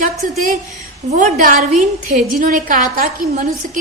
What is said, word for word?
शख्स थे वो डार्विन थे, जिन्होंने कहा था कि मनुष्य के